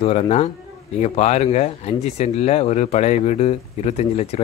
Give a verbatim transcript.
தூரம் தான். நீங்கள் பாருங்கள், அஞ்சு சென்டில் ஒரு பழைய வீடு இருபத்தஞ்சி லட்ச ரூபாய்